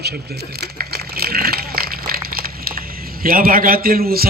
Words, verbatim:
शब्द या भागातील ऊसा